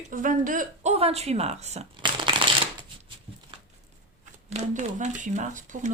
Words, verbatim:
vingt-deux au vingt-huit mars. vingt-deux au vingt-huit mars pour